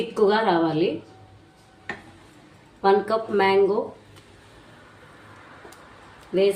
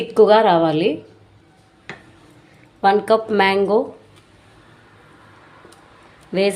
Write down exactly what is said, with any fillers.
ఎక్కువగా రావాలి. One cup mango వేసి